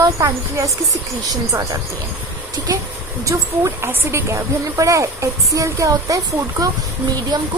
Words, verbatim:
और पैनक्रियास की सिक्रीशंस आ जाती हैं, ठीक है। जो फूड एसिडिक है, अभी हमने पढ़ा है एच सी एल क्या होता है, फूड को मीडियम को